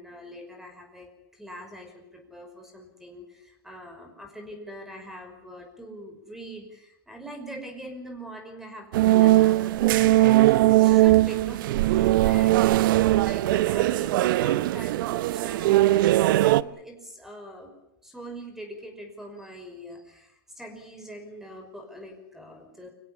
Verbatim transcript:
uh, later I have a class I should prepare for something. Uh, after dinner I have uh, to read, and like that again in the morning I have to do another thing. I should wake up before uh, like uh, seven and all, and it's uh, solely dedicated for my uh, studies and uh, per- like uh, the